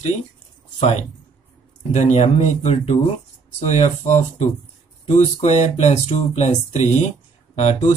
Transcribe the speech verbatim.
three, five. Then m equal to, so f of two, two square plus two plus three, uh, two